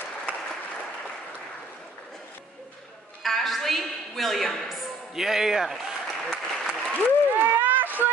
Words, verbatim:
Ashley Williams. Yeah, yeah.